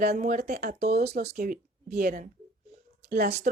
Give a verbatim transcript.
darán muerte a todos los que vieran. Las